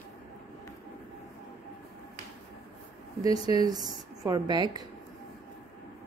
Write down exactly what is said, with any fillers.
This is for back.